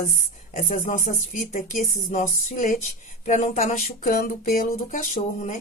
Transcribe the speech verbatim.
essas nossas fitas aqui, esses nossos filetes, pra não tá machucando o pelo do cachorro, né?